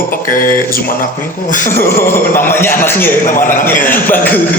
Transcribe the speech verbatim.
pakai zoom anaknya kok. Namanya anaknya, nama anaknya bagus.